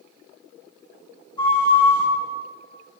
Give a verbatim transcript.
(no speech)